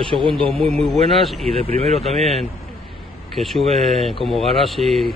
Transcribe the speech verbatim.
Segundo muy muy buenas y de primero también, que suben como Garasi